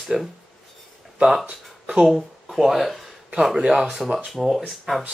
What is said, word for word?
them, but cool, quiet, can't really ask for much more. It's absolutely